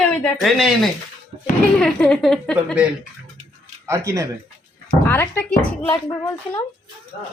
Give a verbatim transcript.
এই নে নে তোর বেল আর কি নেবে আরেকটা কি লাগবে বলছিলাম